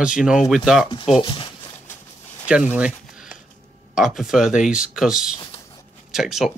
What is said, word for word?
as you know, with that, but generally I prefer these because it takes up